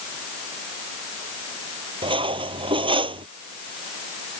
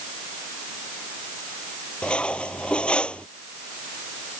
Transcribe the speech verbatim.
(no speech)